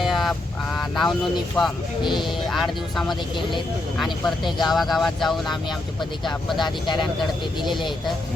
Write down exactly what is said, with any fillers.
नाव नोंदणी फॉर्म हे आठ दिवसामध्ये केले आणि प्रत्येक गावागावात जाऊन आम्ही आमचे पदिका पदाधिकाऱ्यांकडे ते दिलेले आहेत।